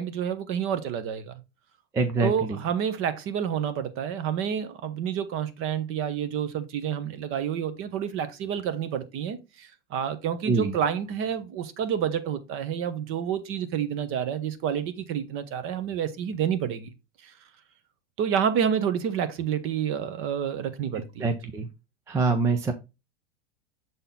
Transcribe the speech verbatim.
जो है वो कहीं और चला जाएगा। तो एग्ज़ैक्टली। हमें फ्लेक्सिबल होना पड़ता है, हमें अपनी जो कॉन्स्ट्रेंट या ये जो सब चीज़ें हमने लगाई हुई होती हैं, थोड़ी फ्लेक्सिबल करनी पड़ती हैं। अ, क्योंकि जो जी, क्लाइंट है, उसका जो बजट होता है या जो वो चीज़ खरीदना चाह रहा है, जिस क्वालिटी की खरीदना चाह रहा है, हमें वैसी ही देनी पड़ेगी। तो यहाँ पे हमें थोड़ी-सी फ्लेक्सिबिलिटी अ अ, रखनी पड़ती है। जी। एग्ज़ैक्टली। हाँ, मैं स